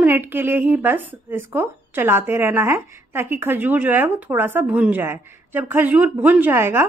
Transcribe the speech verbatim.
Minute के लिए ही बस इसको चलाते रहना है ताकि खजूर जो है वो थोड़ा सा भुन जाए। जब खजूर भुन जाएगा